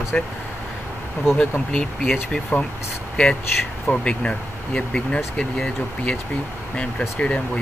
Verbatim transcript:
से, वो है complete PHP from sketch for beginner. ये बिगनर्स के लिए जो पीएचपी में इंटरेस्टेड हैं वो